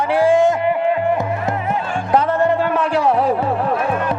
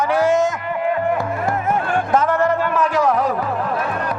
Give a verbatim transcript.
दादा दादा तुम्ही मागे व्हा.